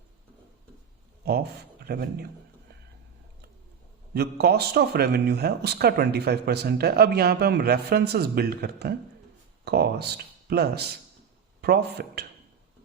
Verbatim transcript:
Of revenue. जो cost of revenue है उसका पच्चीस परसेंट है। अब यहां पे हम रेफरेंसेस बिल्ड करते हैं, कॉस्ट प्लस प्रॉफिट